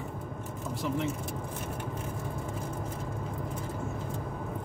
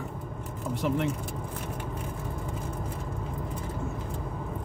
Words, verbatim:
of something.